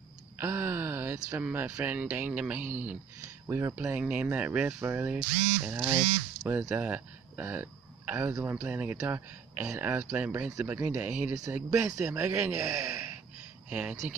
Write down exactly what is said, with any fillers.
Ah, it's from my friend Dane Domain. We were playing Name That Riff earlier, and I was, uh, uh, I was the one playing the guitar, and I was playing Brainstem by Green Day, and he just said, Brainstem by Green Day! And I think